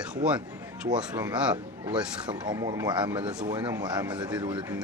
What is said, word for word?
اخوان تواصلوا معاه، الله يسخر الامور، معامله زوينه، معامله ديال ولد الناس.